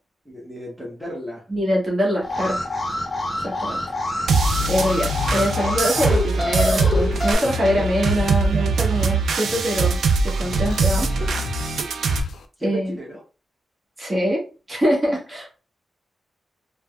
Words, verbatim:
Ni de entenderla. Ni de entenderla, claro. Exactamente. Pero ya, eh, saliendo de eso, me gusta la cadera amena, me gusta como esto, pero que contenta. ¿Siempre chileno? Sí.